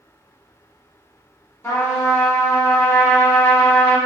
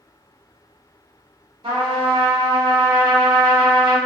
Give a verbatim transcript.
(no speech)